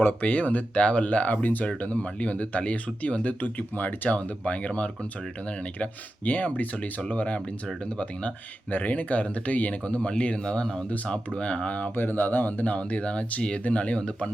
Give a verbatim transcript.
குழப்பையே வந்து தேவையில்ல அப்படின்னு சொல்லிட்டு வந்து மல்லி வந்து தலையை சுற்றி வந்து தூக்கி அடித்தா வந்து பயங்கரமாக இருக்குன்னு சொல்லிட்டு வந்து நினைக்கிறேன். ஏன் அப்படி சொல்லி சொல்ல வரேன் அப்படின்னு சொல்லிட்டு வந்து பார்த்திங்கன்னா, இந்த ரேணுகா இருந்துட்டு எனக்கு வந்து மல்லி இருந்தால் தான் நான் வந்து சாப்பிடுவேன், அப்போ இருந்தால் தான் வந்து நான் வந்து எதாச்சும் எதுனாலே வந்து பண்ண